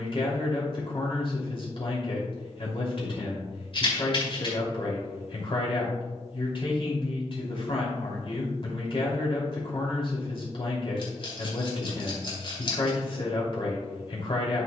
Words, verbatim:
When I gathered up the corners of his blanket and lifted him, he tried to sit upright, and cried out, "You're taking me to the front, aren't you?" When we gathered up the corners of his blanket and lifted him, he tried to sit upright, and cried out,